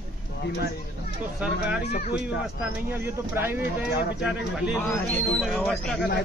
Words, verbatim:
तो सरकार की कोई व्यवस्था नहीं है, ये तो प्राइवेट है, बेचारे भले इन्होंने व्यवस्था कर